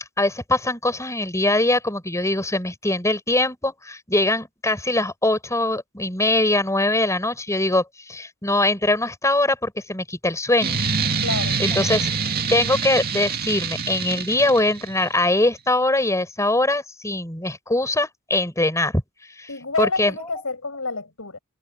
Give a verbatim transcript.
A veces pasan cosas en el día a día como que yo digo, se me extiende el tiempo, llegan casi las ocho y media, nueve de la noche, y yo digo, no entreno a esta hora porque se me quita el sueño. Claro, claro. Entonces, tengo que decirme, en el día voy a entrenar a esta hora y a esa hora, sin excusa, entrenar. Igual me Porque pasa que hacer con la lectura.